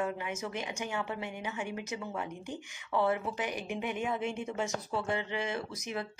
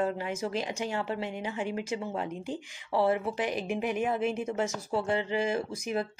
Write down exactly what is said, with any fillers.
Organise हो गए। अच्छा यहाँ पर मैंने ना हरी मिर्चें मंगवा ली थी और वो पे एक दिन पहले आ गई थी, तो बस उसको अगर उसी वक्त